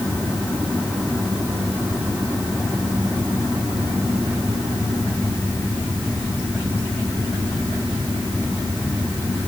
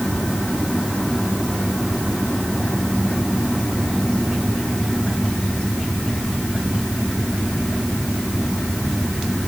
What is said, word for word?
(no speech)